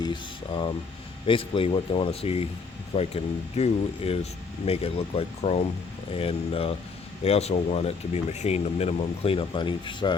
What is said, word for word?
piece. Um, basically what they want to see if I can do is make it look like chrome, and uh, they also want it to be machined a minimum cleanup on each side.